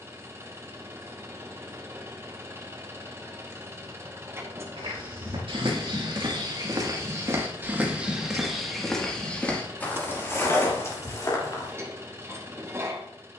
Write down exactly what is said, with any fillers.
(no speech)